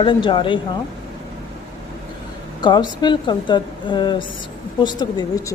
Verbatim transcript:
ਪੜ੍ਹਨ ਜਾ ਰਹੇ ਹਾਂ ਕਾਵਿ ਸਪੈਲ ਕਵਿਤਾ ਪੁਸਤਕ ਦੇ ਵਿੱਚ